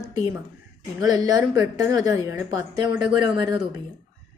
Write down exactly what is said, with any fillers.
ടീമാണ്. നിങ്ങളെല്ലാവരും പെട്ടെന്ന് വെച്ചാൽ മതി. വേണേൽ പത്തേ അങ്ങോട്ടേക്ക് വരാൻ മരുന്ന് തോപ്പിക്കാം.